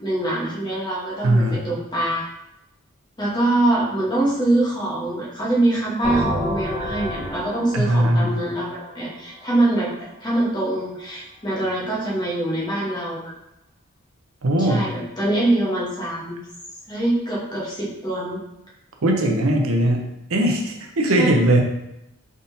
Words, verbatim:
หนึ่งหลังใช่ไหมเราก็ต้องเดินไปตรงปลาแล้วก็เหมือนต้องซื้อของเหมือนเขาจะมีคำใบ้ของโรงแรมมาให้เนี่ยเราก็ต้องซื้อของตามนั้นเราแบบถ้ามันแบบถ้ามันตรงแมวตัวนั้นก็จะมาอยู่ในบ้านเราแบบโอ้ใช่แบบตอนนี้มีประมาณสามเฮ้ยเกือบเกือบสิบตัวมั้งโหเจ๋งนะไอ้เกมเนี้ยเอ๊ะไม่เคยใช่ เห็นเลย